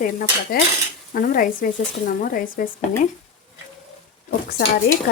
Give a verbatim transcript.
చేరినప్పుడైతే మనం rice వేసేసుకున్నాము. Rice వేసుకుని ఒకసారి